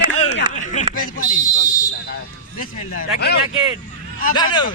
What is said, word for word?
Bismillah. Yakin yakin. Dah.